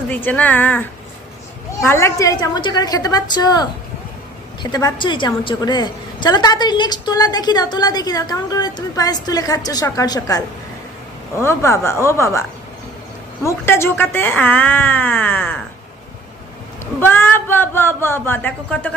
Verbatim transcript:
দিচ্ছে না ভাল লাগছে এই চামচে করে খেতে পাচ্ছ খেতে পাচ্ছ এই চামচে করে চলো তাড়াতাড়ি নেক্সট তোলা দেখি দাও তোলা দেখি দাও কেমন করে তুমি পায়েস তুলে খাচ্ছ সকাল সকাল ও বাবা ও বাবা মুখটা ঝোকাতে আ বাবা বাবা দেখো কত